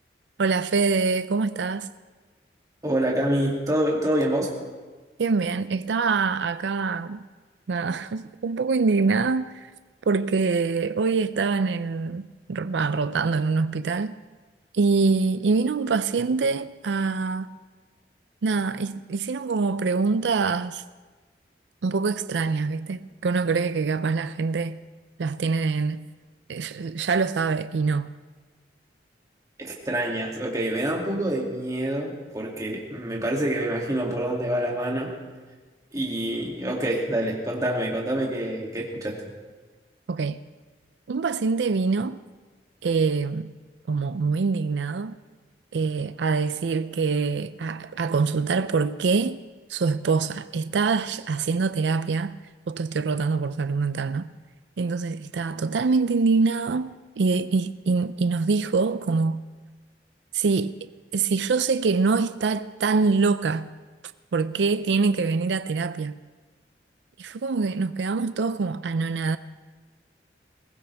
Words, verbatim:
Hola Fede, ¿cómo estás? Hola Cami, ¿todo, todo bien vos? Bien, bien. Estaba acá, nada, un poco indignada porque hoy estaban en, va, rotando en un hospital y, y vino un paciente a, nada, hi- hicieron como preguntas un poco extrañas, ¿viste? Que uno cree que capaz la gente las tiene en, eh, ya lo sabe y no. Extrañas, ok, me da un poco de miedo porque me parece que me imagino por dónde va la mano. Y ok, dale, contame, contame qué, qué escuchaste. Ok, un paciente vino eh, como muy indignado eh, a decir que, a, a consultar por qué su esposa estaba haciendo terapia, justo estoy rotando por salud mental, ¿no? Entonces estaba totalmente indignado y, y- y- y nos dijo como, si, si yo sé que no está tan loca, ¿por qué tiene que venir a terapia? Y fue como que nos quedamos todos como anonadados.